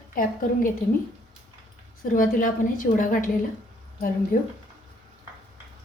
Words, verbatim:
Tap करून घेते मी. सुरुवातीला आपण हे चिवडा घातलेला घालून घेऊ.